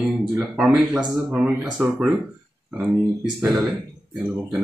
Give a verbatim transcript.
যিবিলাক formal class আছে formal ক্লাছৰ উপৰিও আমি পিছ পেলালে তেওঁলোকক